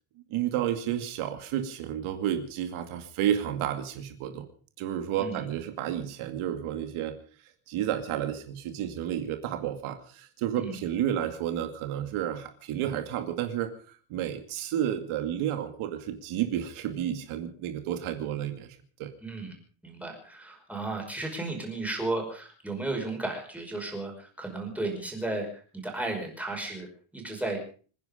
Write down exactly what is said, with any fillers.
遇到一些小事情都会激发他非常大的情绪波动。就是说感觉嗯。是把以前就是说那些积攒下来的情绪进行了一个大爆发。就是说嗯。频率来说呢，可能是还频率还是差不多，但是每次的量或者是级别是比以前那个多太多了应该是，对。嗯，明白。啊，其实听你这么一说，有没有一种感觉，就是说可能对，你现在你的爱人，他是一直在